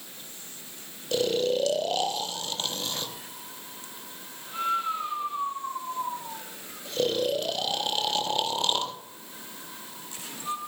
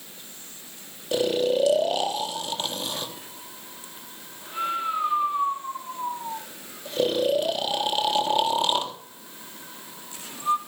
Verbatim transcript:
(no speech)